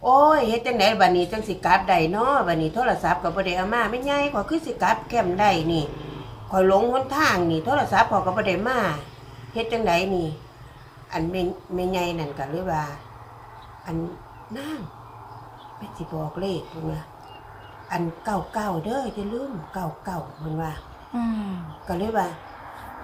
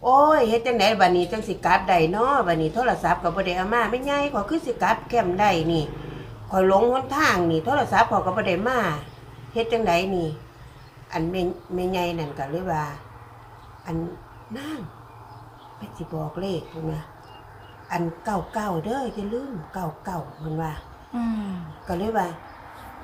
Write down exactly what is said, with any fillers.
โอ้ยเฮ็ดจังได๋บัดนี้จังสิกลับได้เนาะบัดนี้โทรศัพท์ก็บ่ได้เอามาแม่ใหญ่ขอยคือสิกลับแคมป์ได้นี่ขอยหลงหนทางนี่โทรศัพท์ขอยก็บ่ได้มาเฮ็ดจังได๋นี่อันแม่แม่ใหญ่นั่นก็เลยว่าอันนางไปสิบอกเลขเพิ่นว่าอันเก้าเก้าเด้ออย่าลืมเก้าเก้าเพิ่นว่าอืมก็เลยว่า